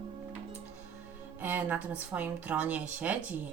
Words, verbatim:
na tym swoim tronie siedzi